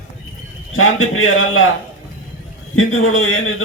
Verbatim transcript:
ಶಾಂತಿ ಪ್ರಿಯರಲ್ಲ. ಹಿಂದೂಗಳು ಏನಿದ್ರು